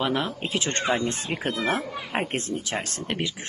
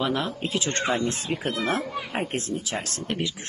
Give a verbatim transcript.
Bana, iki çocuk annesi bir kadına, herkesin içerisinde bir güç.